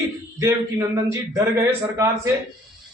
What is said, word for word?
देवकी नंदन जी डर गए सरकार से।